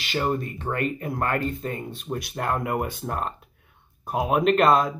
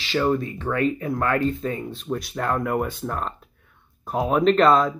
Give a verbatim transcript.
show thee great and mighty things which thou knowest not. Call unto God,